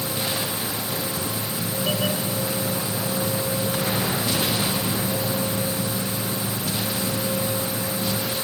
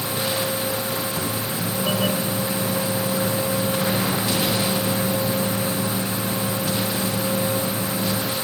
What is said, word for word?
(no speech)